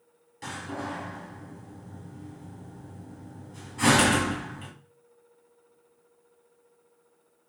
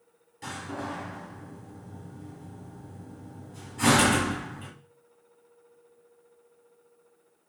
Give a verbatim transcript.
(no speech)